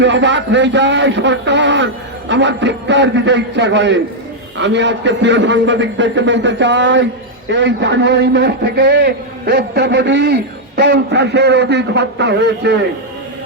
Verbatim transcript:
অবাক হয়ে যায় সরকার আমার ধিক্কার দিতে ইচ্ছা করে। আমি আজকে প্রিয় সাংবাদিকদেরকে বলতে চাই, এই জানুয়ারি মাস থেকে অদ্যাবধি পঞ্চাশের অধিক হত্যা হয়েছে।